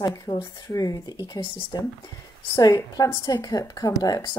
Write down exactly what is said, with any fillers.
cycle through the ecosystem. So plants take up carbon dioxide